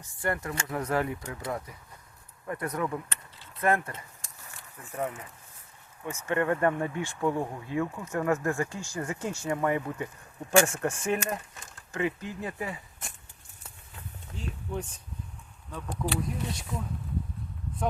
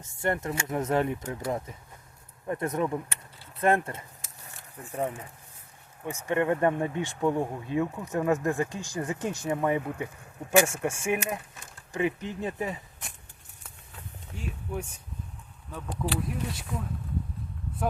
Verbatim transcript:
З центру можна взагалі прибрати. Давайте зробимо центр центральний. Ось переведемо на більш пологу гілку. Це у нас буде закінчення. Закінчення має бути у персика сильне, припідняте. І ось на бокову гілочку